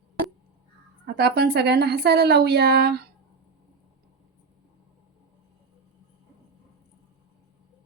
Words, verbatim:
आता आपण सगळ्यांना हसायला लावूया.